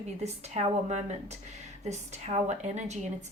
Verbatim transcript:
this tower moment, this tower energy, and it's